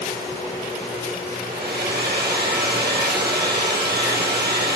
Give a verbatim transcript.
(no speech)